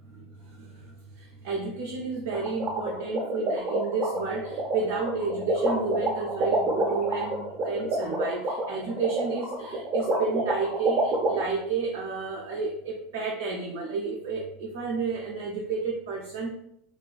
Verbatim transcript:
Education is very important for in, in this world. Without education, women can survive. Women can survive. Education is is built like a like a uh, a, a pet animal. If, if an, an educated person